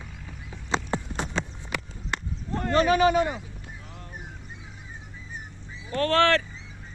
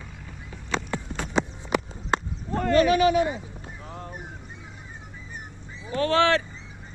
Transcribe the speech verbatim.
No, no, no, no, no. Over.